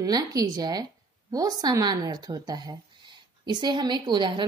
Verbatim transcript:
तुलना की जाए वो समान अर्थ होता है। इसे हम एक उदाहरण